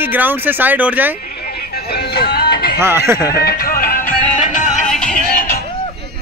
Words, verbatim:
Ground से side हो जाए। हाँ